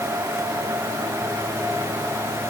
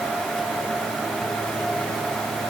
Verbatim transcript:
(no speech)